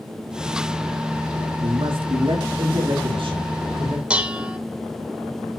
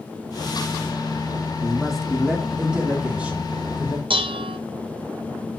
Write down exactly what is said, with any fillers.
We must elect intervention.